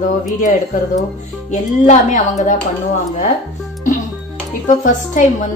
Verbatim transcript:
Video எடுக்கிறதோ எல்லாமே அவங்க தான் பண்ணுவாங்க. இப்போ ஃபர்ஸ்ட் டைம் வந்து